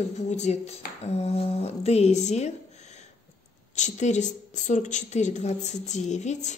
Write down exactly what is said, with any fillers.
будет Дейзи сорок четыре двадцать девять.